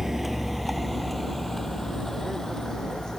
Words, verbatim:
(no speech)